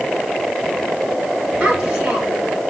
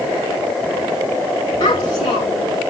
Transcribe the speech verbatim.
Upset.